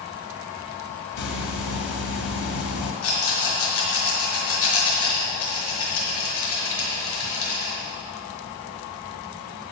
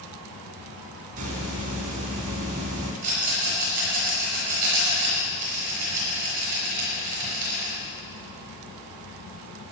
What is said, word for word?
(no speech)